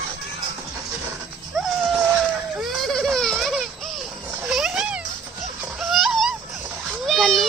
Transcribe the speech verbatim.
Kanu